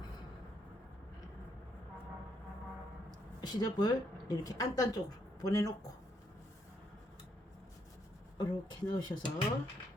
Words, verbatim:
시럽을 이렇게 안단 쪽으로 보내놓고 이렇게 넣으셔서